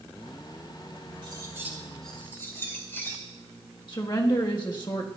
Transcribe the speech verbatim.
Surrender is a sort